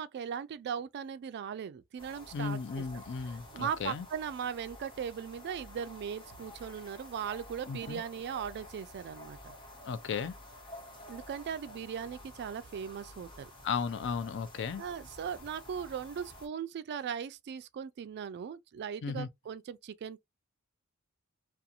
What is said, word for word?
మాకెలాంటి doubt అనేది రాలేదు. తినడం హ్మ్. స్టార్ట్ హ్మ్. చేసాం. హ్మ్. మా ఓకే. పక్కన మా వెనక టేబుల్ మీద ఇద్దరు మెయిల్స్ కూర్చొనున్నారు. వాళ్ళు కూడా హుహు. బిర్యానీయే ఆర్డర్ చేశారనమాట. ఓకే. ఎందుకంటే అది బిర్యానీకి చాలా ఫేమస్ హోటల్. అవును. అవును. ఓకే. ఆ! సో, నాకు రెండు స్పూన్స్ ఇట్లా రైస్ తీసుకొని తిన్నాను. లైట్‌గా హుహు. కొంచెం చికెన్